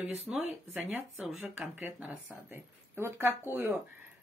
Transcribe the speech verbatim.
весной заняться уже конкретно рассадой. И вот какую